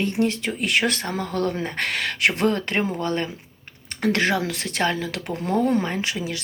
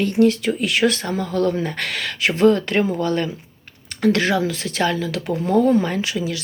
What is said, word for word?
інвалідністю. І що саме головне, щоб ви отримували державну соціальну допомогу меншу, ніж